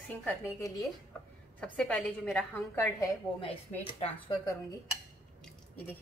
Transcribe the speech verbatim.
Mixing करने के लिए सबसे पहले जो मेरा हंग कर्ड है वो मैं इसमें ट्रांसफ़र करूँगी। ये देखिए